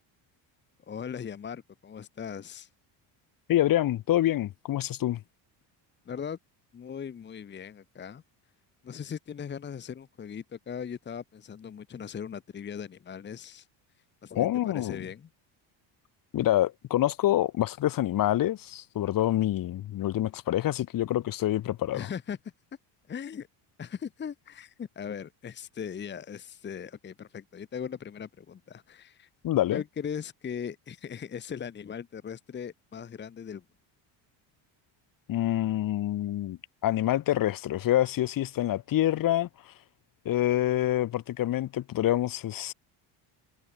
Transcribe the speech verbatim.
Hola, ya Marco, ¿cómo estás? Hey Adrián, ¿todo bien? ¿Cómo estás tú? La verdad, muy, muy bien acá. No sé si tienes ganas de hacer un jueguito acá. Yo estaba pensando mucho en hacer una trivia de animales. No sé si te parece Oh, bien. mira, conozco bastantes animales, sobre todo mi, mi última expareja, así que yo creo que estoy preparado. A ver, este, ya, este, ok, perfecto. Yo te hago una primera pregunta. Dale. ¿Cuál crees que es el animal terrestre más grande del mundo? Mm, animal terrestre, o sea, sí o sí está en la tierra. Eh, prácticamente podríamos... es-